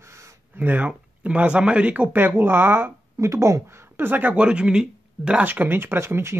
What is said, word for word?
né? Mas a maioria que eu pego lá, muito bom. Apesar que agora eu diminui drasticamente, praticamente em